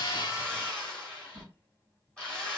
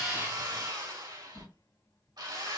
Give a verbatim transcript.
(no speech)